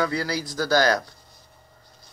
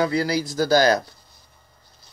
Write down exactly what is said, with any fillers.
of you needs the dab.